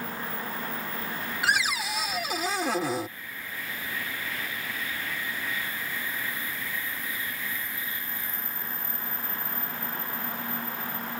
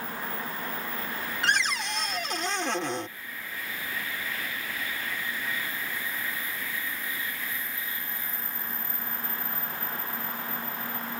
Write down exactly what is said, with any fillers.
(no speech)